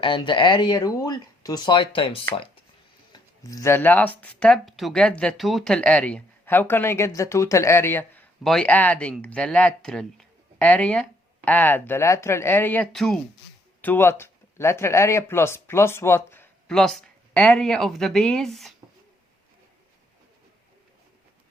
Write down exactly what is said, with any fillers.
and the area rule to side times side. The last step to get the total area. How can I get the total area? By adding the lateral area, add the lateral area to, to what? Lateral area plus, plus what? Plus area of the base